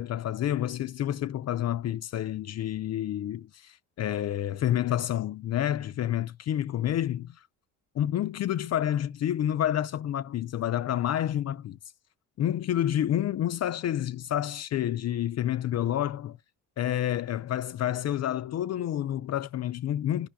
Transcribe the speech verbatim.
para fazer, você, se você for fazer uma pizza aí de é, fermentação, né, de fermento químico mesmo, um, um quilo de farinha de trigo não vai dar só para uma pizza, vai dar para mais de uma pizza. Um quilo de um, um sachê, sachê de fermento biológico é, é, vai, vai ser usado todo no, no praticamente num, num